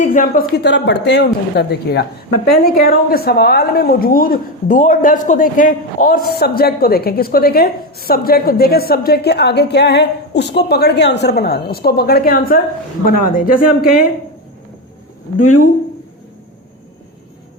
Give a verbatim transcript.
Examples की तरफ बढ़ते हैं, उनकी तरफ देखिएगा। मैं पहले कह रहा हूं कि सवाल में मौजूद डू और डज को देखें और सब्जेक्ट को देखें। किसको देखें? सब्जेक्ट को देखें। सब्जेक्ट के आगे क्या है उसको पकड़ के आंसर बना दें, उसको पकड़ के आंसर बना दें। जैसे हम कहें डू यू